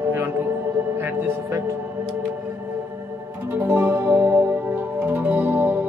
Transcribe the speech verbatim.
we want to add this effect.